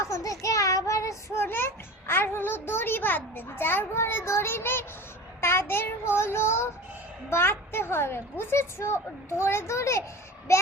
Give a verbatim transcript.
তখন থেকে আবার শোনেন আর হলো দড়ি বাঁধবেন। যার ঘরে দড়ি নেই তাদের হলো বাঁধতে হবে, বুঝেছো? ধরে ধরে